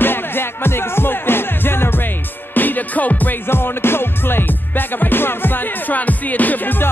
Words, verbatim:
Back jack, my nigga smoke that. Generate. Be the coke razor on the coke plate. Back up the crumb, son. Trying to see a triple double.